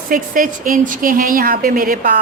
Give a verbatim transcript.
Six inch के हैं यहाँ पे मेरे पास।